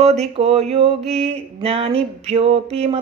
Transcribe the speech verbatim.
को योगी ज्ञानिभ्योऽपि